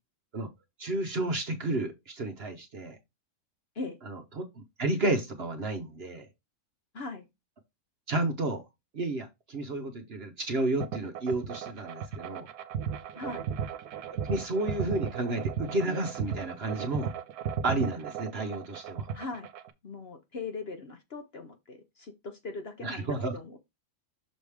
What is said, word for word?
その、中傷してくる人に対して、ええ。あの、とやり返すとかはないんで、はい。ちゃんと、いやいや、君そういうこと言ってるけど違うよっていうのを言おうとしてたんですけど、はい。で、そういう風に考えて受け流すみたいな感じもありなんですね、対応としては。はい。もう低レベルな人って思って、嫉妬してるだけなんなるほど。だって思う。